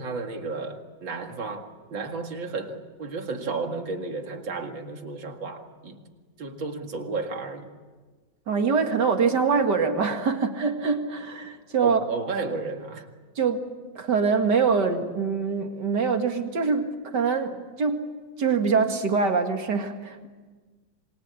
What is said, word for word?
他的那个男方，男方其实很，我觉得很少能跟那个他家里人能说得上话，一就都是走过场而已。啊，因为可能我对象外国人吧，就哦哦，外国人啊，就可能没有，嗯，没有，就是就是可能就就是比较奇怪吧，就是